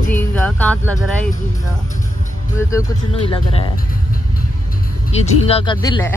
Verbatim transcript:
झींगा कांत लग रहा है, ये झींगा मुझे तो कुछ नहीं लग रहा है, ये झींगा का दिल है।